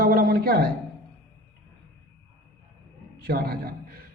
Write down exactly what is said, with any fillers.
वाला मान क्या है, चार हजार।